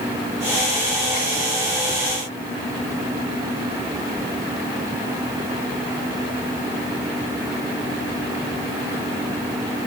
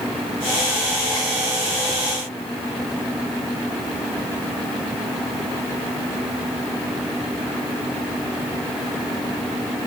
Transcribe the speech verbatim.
(no speech)